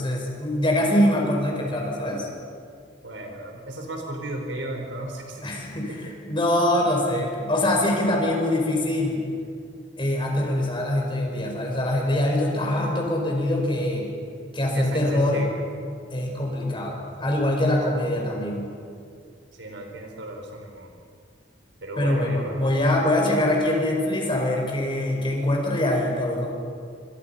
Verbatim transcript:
Entonces, ya casi ni me acuerdo de qué trata, ¿sabes? Bueno, estás más curtido que yo, entonces. No, no sé. O sea, sí es que también es muy difícil eh, aterrorizar a la gente hoy en día, ¿sabes? O sea, la gente ya ha visto tanto contenido que, que Ya hacer sabes, terror sí. es complicado. Al igual que la comedia también. Sí, no, tienes toda la razón del mundo. Pero Pero bueno, bueno, amigo. voy a, voy a checar aquí en Netflix a ver qué, qué encuentro y ahí te digo.